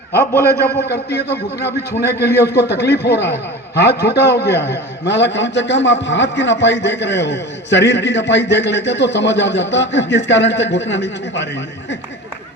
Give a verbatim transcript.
अब बोले जब वो करती है तो घुटना भी छूने के लिए उसको तकलीफ हो रहा है, हाथ छोटा हो गया है। मैं कम से कम आप हाथ की नपाई देख रहे हो, शरीर की नपाई देख लेते तो समझ आ जाता किस कारण से घुटना नहीं छू पा रही है।